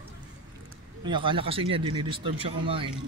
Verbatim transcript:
Kaya akala kasi niya dinidisturb siya kumain.